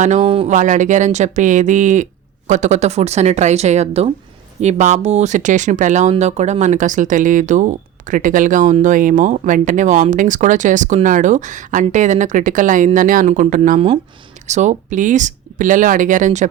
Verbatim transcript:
మనం వాళ్ళు అడిగారని చెప్పి ఏది కొత్త కొత్త ఫుడ్స్ అని ట్రై చేయొద్దు. ఈ బాబు సిచ్యుయేషన్ ఇప్పుడు ఎలా ఉందో కూడా మనకు అసలు తెలియదు, క్రిటికల్గా ఉందో ఏమో. వెంటనే వామిటింగ్స్ కూడా చేసుకున్నాడు, అంటే ఏదైనా క్రిటికల్ అయిందని అనుకుంటున్నాము. సో ప్లీజ్ పిల్లలు అడిగారని చెప్పి